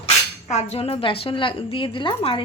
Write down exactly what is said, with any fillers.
তার জন্য বেসন দিয়ে দিলাম। আর